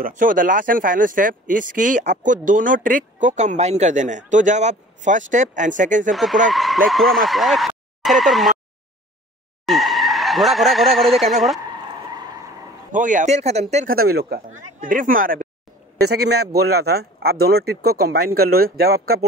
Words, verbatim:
So the last and final step is कि आपको दोनों ट्रिक को कंबाइन कर देना है। तो जब आप first step and second step को पूरा लाइक पूरा मास्टर तो घोड़ा घोड़ा घोड़ा घोड़ा कैमरा घोड़ा हो गया, तेल खत्म तेल खत्म ये लोग का ड्रिफ्ट मारा। जैसा कि मैं बोल रहा था, आप दोनों ट्रिक को कंबाइन कर लो। जब आपका